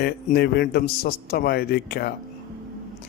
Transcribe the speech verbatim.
നീ വീണ്ടും സ്വസ്ഥമായിരിക്കുക.